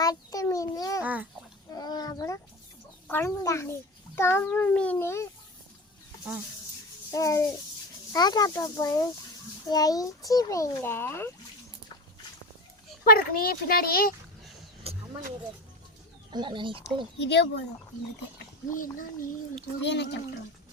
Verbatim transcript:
பத்து மீன், அப்புறம் குழம்பு மீன், தோம்பு மீன், இச்சி மீன் படுக்கு நீ பின்னாடி. அம்மா நீர் இதே போதும். நீ என்ன நீ சாப்பிட்றோம்